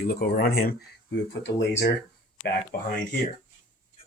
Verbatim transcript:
You look over on him, we would put the laser back behind here.